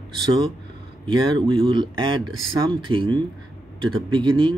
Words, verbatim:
So here we will add something to the beginning